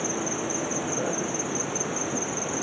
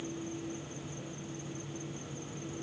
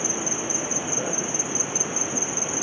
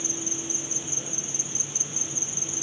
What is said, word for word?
(no speech)